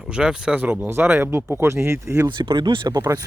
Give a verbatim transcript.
вже все зроблено. Зараз я буду по кожній гілці пройдуся, попрацюю.